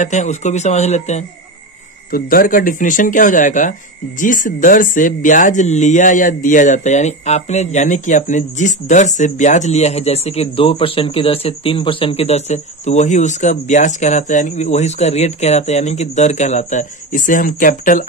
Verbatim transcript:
कहते हैं उसको भी समझ लेते हैं। तो दर का डिफिनेशन क्या हो जाएगा, जिस दर से ब्याज लिया या दिया जाता है, यानी आपने यानी कि आपने जिस दर से ब्याज लिया है, जैसे कि दो परसेंट की दर से, तीन परसेंट की दर से, तो वही उसका ब्याज कहलाता है, यानी वही उसका रेट कहलाता है, यानी कि दर कहलाता है। इसे हम कैपिटल